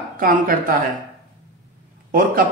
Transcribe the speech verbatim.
काम करता है और